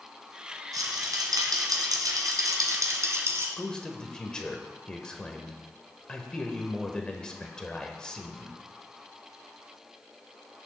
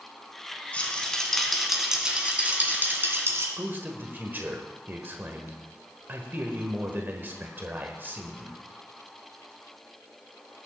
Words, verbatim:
Ghost of the future, he exclaimed. I fear you more than any spectre I have seen.